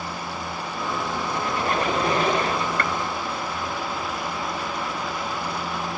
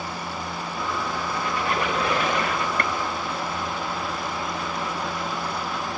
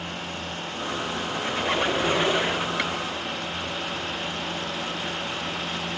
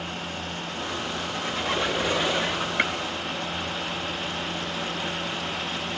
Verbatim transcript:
(no speech)